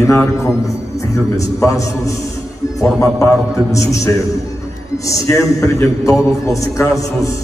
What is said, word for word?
Caminar con firmes pasos forma parte de su ser, siempre y en todos los casos.